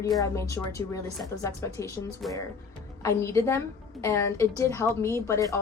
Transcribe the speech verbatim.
year I made sure to really set those expectations where I needed them, and it did help me, but it